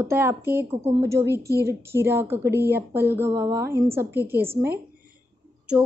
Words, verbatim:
होता है आपके कुकुम्ब जो भी खीर खीरा ककड़ी एप्पल गवावा इन सब के केस में जो